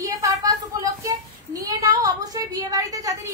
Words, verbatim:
বিয়ে পারপাস উপলক্ষে নিয়ে নাও অবশ্যই বিয়ে বাড়িতে যাদের